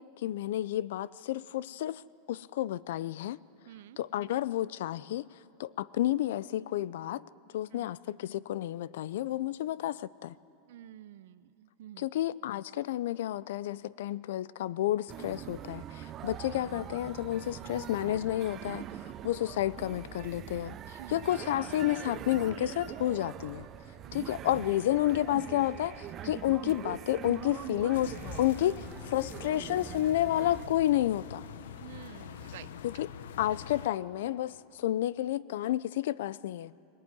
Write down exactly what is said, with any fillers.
कि मैंने ये बात सिर्फ़ और सिर्फ़ उसको बताई है, हुँ। तो अगर वो चाहे तो अपनी भी ऐसी कोई बात जो उसने आज तक किसी को नहीं बताई है, वो मुझे बता सकता है। हुँ, हुँ। क्योंकि आज के टाइम में क्या होता है जैसे टेंथ ट्वेल्थ का बोर्ड स्ट्रेस होता है, बच्चे क्या करते हैं जब उनसे स्ट्रेस मैनेज नहीं होता है, वो सुसाइड कमिट कर लेते हैं या कुछ ऐसी मिसहैपनिंग उनके साथ हो जाती है, ठीक है? और रीज़न उनके पास क्या होता है कि उनकी बातें, उनकी फीलिंग उस उनकी फ्रस्ट्रेशन सुनने वाला कोई नहीं होता। हुँ, राइट। क्योंकि आज के टाइम में बस सुनने के लिए कान किसी के पास नहीं है।